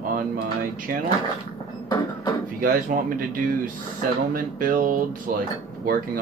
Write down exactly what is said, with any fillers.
on my channel. If you guys want me to do settlement builds, like working